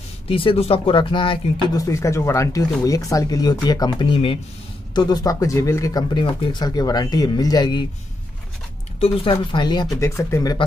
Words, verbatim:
तो इसे दोस्तों आपको रखना है, क्योंकि दोस्तों इसका जो वारंटी होती है वो एक साल के लिए होती है कंपनी में। तो दोस्तों आपको जे बी एल के कंपनी में आपको एक साल की वारंटी मिल जाएगी। तो दोस्तों यहाँ पे फाइनली यहाँ पे देख सकते हैं मेरे पास